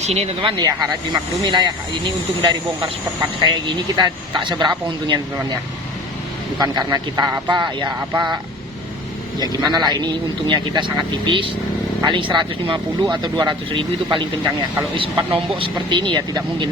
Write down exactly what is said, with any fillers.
Sini teman-teman ya, harap dimaklumi lah ya. Ini untung dari bongkar seperempat kayak gini kita tak seberapa untungnya teman-teman ya. Bukan karena kita apa ya apa ya gimana lah, ini untungnya kita sangat tipis. Paling seratus lima puluh atau dua ratus ribu itu paling kencang ya. Kalau is empat nombok seperti ini ya tidak mungkin.